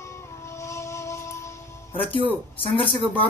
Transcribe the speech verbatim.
र त्यो संघर्षको